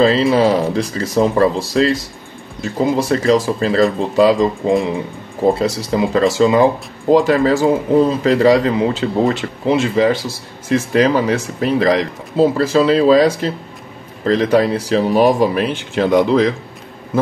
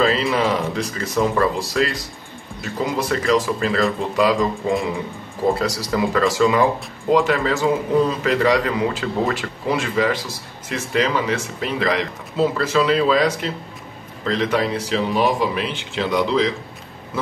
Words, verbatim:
aí na descrição para vocês de como você criar o seu pendrive bootável com qualquer sistema operacional ou até mesmo um pendrive multi-boot com diversos sistemas nesse pendrive. Bom, pressionei o ESC para ele estar iniciando novamente, que tinha dado erro.